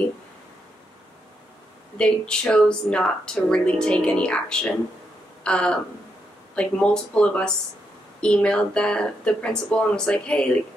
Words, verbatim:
they chose not to really take any action. Um, like multiple of us emailed the, the principal and was like, hey, like,